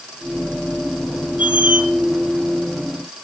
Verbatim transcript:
(no speech)